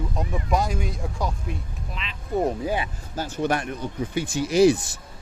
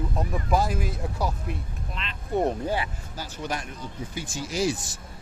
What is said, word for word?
On the Buy Me a Coffee platform, yeah, that's what that little graffiti is.